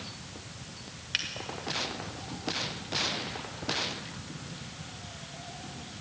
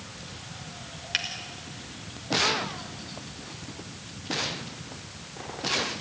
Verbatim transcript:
(no speech)